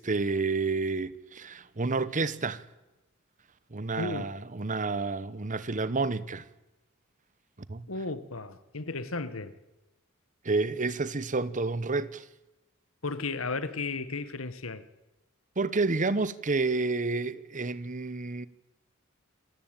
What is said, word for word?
este, una orquesta, una, Mm, una, una filarmónica, ¿no? upa, qué interesante. Eh, esas sí son todo un reto. Porque, a ver qué, qué diferencia hay. Porque digamos que en,